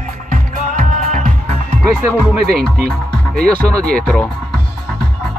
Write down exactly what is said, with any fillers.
Questo è volume venti e io sono dietro.